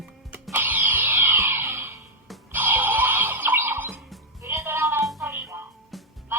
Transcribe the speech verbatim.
(no speech)